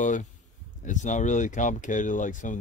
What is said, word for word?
It's not really complicated like some